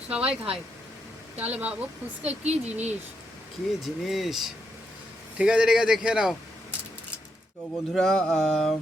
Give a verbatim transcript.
সবাই খায়, তাহলে ভাবো ফুচকা কি জিনিস, কি জিনিস। ঠিক আছে ঠিক আছে, খেয়ে নাও। তো বন্ধুরা